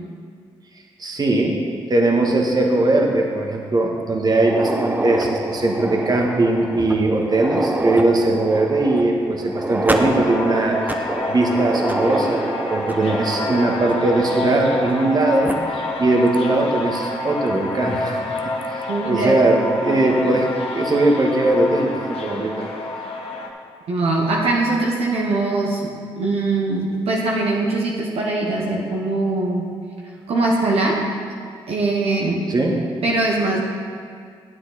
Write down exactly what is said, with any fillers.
Sí, tenemos el Cerro Verde, por ejemplo, donde hay bastantes este, centros de camping y hoteles. Yo he ido al Cerro Verde y pues es bastante bonito, tiene una vista asombrosa, porque tienes una parte de la ciudad en un lado y del otro lado tienes otro volcán. O sea, eh, puedes subir cualquiera de los dos y está bonito. Wow, acá nosotros tenemos, mm, pues también hay muchos sitios para ir a hacer como, como a escalar, eh, ¿Sí? pero es más